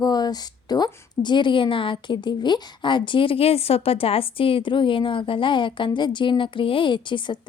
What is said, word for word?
ಅಷ್ಟು ಜೀರಿಗೆನ ಹಾಕಿದ್ದೀವಿ. ಆ ಜೀರಿಗೆ ಸ್ವಲ್ಪ ಜಾಸ್ತಿ ಇದ್ರೂ ಏನೂ ಆಗಲ್ಲ, ಯಾಕಂದರೆ ಜೀರ್ಣಕ್ರಿಯೆ ಹೆಚ್ಚಿಸುತ್ತೆ.